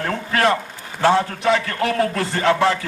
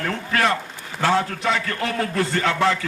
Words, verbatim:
mpya na hatutaki Omuguzi abaki